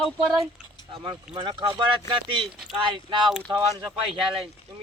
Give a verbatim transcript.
ઉપર મને ખબર જ નથી કે આ રીતના આવું થવાનું છે પૈસા લઈને.